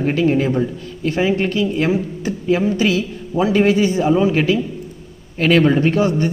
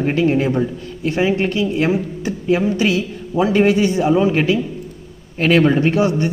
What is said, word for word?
getting enabled. If I am clicking M three, one device is alone getting enabled because this